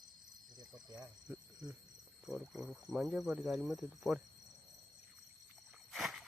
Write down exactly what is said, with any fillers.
por por manja pada kali mati tu por